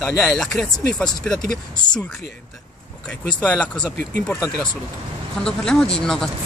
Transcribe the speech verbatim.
È la creazione di false aspettative sul cliente. Ok, questa è la cosa più importante in assoluto. Quando parliamo di innovazione